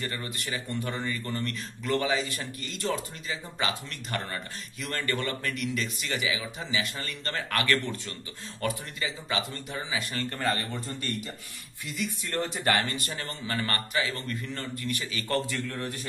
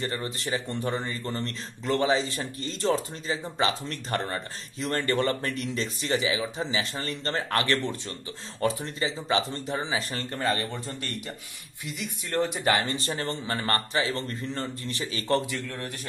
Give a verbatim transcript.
যেটা রয়েছে সেটা কোন ধরনের ইকোনমি, গ্লোবালাইজেশন কি, এই যে অর্থনীতির একদম প্রাথমিক ধারণাটা, হিউম্যান ডেভেলপমেন্ট ইন্ডেক্স, ঠিক আছে, অর্থাৎ ন্যাশনাল ইনকামের আগে পর্যন্ত অর্থনীতির একদম প্রাথমিক ধারণা ন্যাশনাল ইনকামের আগে পর্যন্ত এইটা। ফিজিক্স ছিল হচ্ছে ডাইমেনশন এবং মানে মাত্রা এবং বিভিন্ন জিনিসের একক যেগুলো রয়েছে